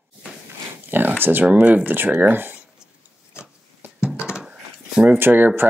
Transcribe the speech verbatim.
Now it says remove the trigger. Remove trigger, press